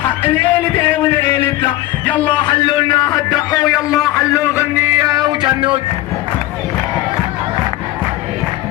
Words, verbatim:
ليلة وليلة لا يلا حلوا لنا هالدقة ويلا حلوا الغنية وجنود